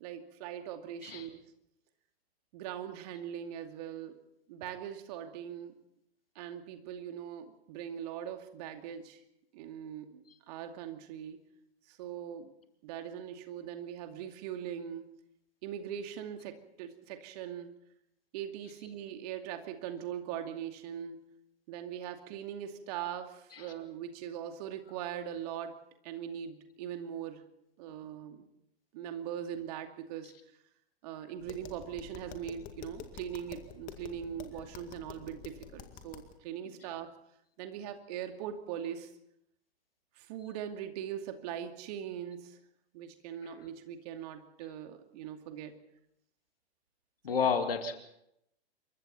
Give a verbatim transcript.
like flight operations, ground handling as well, baggage sorting, and people, you know, bring a lot of baggage in our country. So that is an issue. Then we have refueling, immigration sector, section, A T C, air traffic control coordination. Then we have cleaning staff, uh, which is also required a lot, and we need even more uh, members in that because uh, increasing population has made, you know, cleaning it, cleaning washrooms and all bit difficult. So cleaning staff. Then we have airport police, food and retail supply chains, which cannot, which we cannot, uh, you know, forget. So yeah. Wow, that's